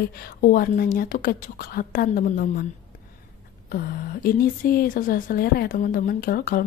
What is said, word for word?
warnanya tuh kecoklatan teman-teman. Uh, ini sih sesuai selera ya teman-teman. Kalau kalau